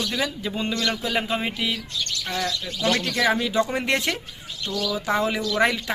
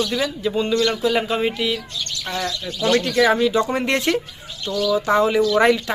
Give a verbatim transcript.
দিবেন যে বন্ধু মিলন কল্যাণ কমিটির কমিটিকে আমি ডকুমেন্ট দিয়েছি, তো তাহলে ওরাই